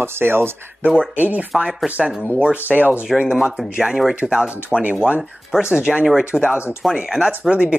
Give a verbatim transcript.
of sales. There were eighty-five percent more sales during the month of January two thousand twenty-one versus January two thousand twenty. And that's really